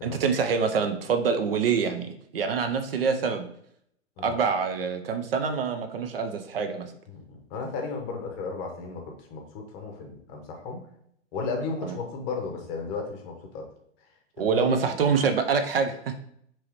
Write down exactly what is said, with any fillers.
انت تمسح ايه مثلا تفضل وليه؟ يعني يعني انا عن نفسي ليا سبب. مم. اربع كام سنه ما ما كانوش ألذذ حاجه مثلا. انا تقريبا برضه اخر اربع سنين ما كنتش مبسوط، فممكن امسحهم. ولا قبليهم ما كنتش مبسوط برضه، بس يعني دلوقتي مش مبسوط اكتر. ولو الموضوع مسحتهم مش هيبقى لك حاجه.